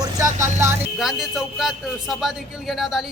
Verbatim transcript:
मोर्चा काढला आणि गांधी चौकात सभा देखील घेण्यात आली।